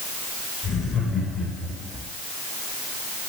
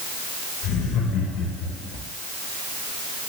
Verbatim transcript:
(no speech)